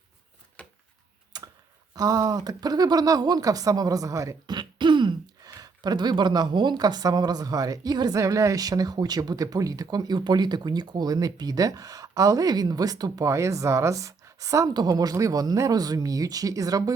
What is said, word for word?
А, так предвиборна гонка в самому розгарі. Предвиборна гонка в самому розгарі. Ігор заявляє, що не хоче бути політиком і в політику ніколи не піде, але він виступає зараз, сам того, можливо, не розуміючи, і зробив